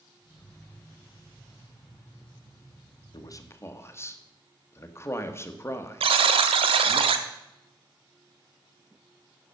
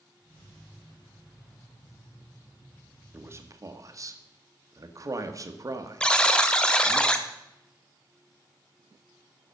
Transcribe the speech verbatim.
There was a pause, then a cry of surprise.